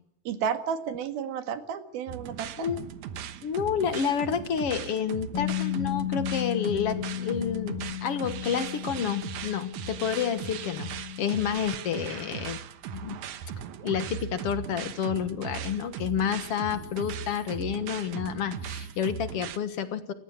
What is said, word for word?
¿Y tartas? ¿Tenéis alguna tarta? ¿Tienen alguna tarta? No, la, la verdad que en tartas no, creo que la- el- algo clásico no, no, te podría decir que no. Es más este la típica torta de todos los lugares, ¿no? Que es masa, fruta, relleno y nada más. Y ahorita que pues, se ha puesto